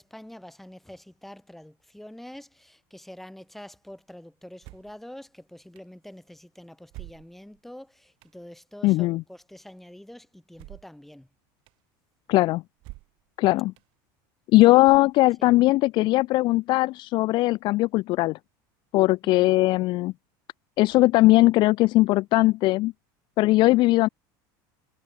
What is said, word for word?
España vas a necesitar traducciones que serán hechas por traductores jurados que posiblemente necesiten apostillamiento y todo esto uh-huh. son costes añadidos y tiempo también. Claro, claro. Yo que sí. también te quería preguntar sobre el cambio cultural, porque eso que también creo que es importante, porque yo he vivido